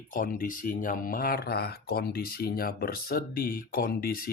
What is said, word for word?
kondisinya marah, kondisinya bersedih, kondisi